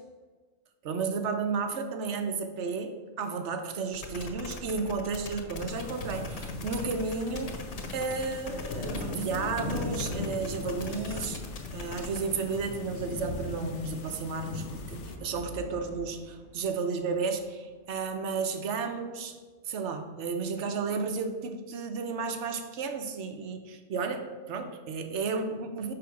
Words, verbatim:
Pelo menos na parte de Mafra também andas a pé, à vontade, porque tens os trilhos e encontras, eu pelo menos já encontrei, no caminho, uh, veados, uh, jabalis, uh, às vezes em família tínhamos avisado para não nos aproximarmos, porque eles são protetores dos, dos javalis bebés, uh, mas gamos, sei lá, imagino que haja lebres e outro tipo de, de animais mais pequenos e, e, e olha, pronto, é, é um